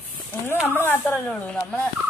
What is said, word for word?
ഇന്ന് നമ്മൾ മാത്രമല്ലേ ഉള്ളൂ. നമ്മളെ